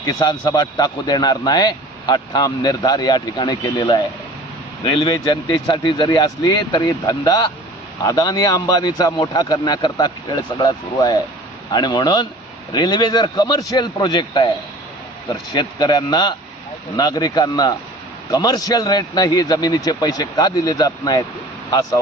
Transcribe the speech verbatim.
किसान सभा टाकू देणार नाही हा ठाम निर्धार या ठिकाणी केलेला आहे। रेल्वे जनतेसाठी जरी असली तरी धंदा अदानी अंबानीचा मोठा करण्याकरता खेळ सगळा सुरू आहे आणि म्हणून रेल्वे जर कमर्शियल प्रोजेक्ट आहे तर शेतकऱ्यांना नागरिकांना कमर्शियल रेटनं ही जमिनीचे पैसे का दिले जात नाहीत हा